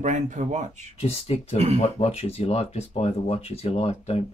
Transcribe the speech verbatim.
brand per watch. Just stick to what watches you like. Just buy the watches you like. Don't